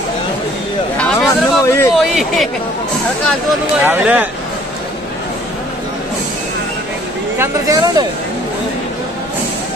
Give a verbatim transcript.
രാവിലെ ചന്ദ്രശേഖരുണ്ട്.